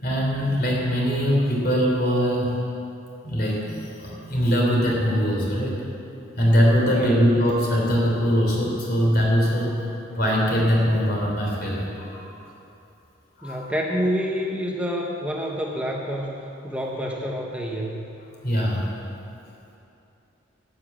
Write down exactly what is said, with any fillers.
And like many people were like in love with that movie also, right? And that was the debut of Shraddha Kapoor also. So that also why I get that movie one of my favorite. Now, that movie is the one of the blockbus- blockbuster of the year. Yeah.